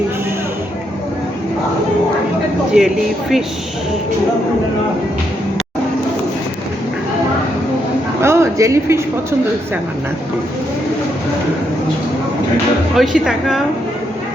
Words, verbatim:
Jellyfish. Oh, jellyfish পছন্দ হচ্ছে আমার না। ঐশী তাকাও।